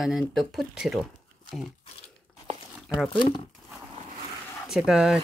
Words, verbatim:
저는 또 포트로. 예. 여러분, 제가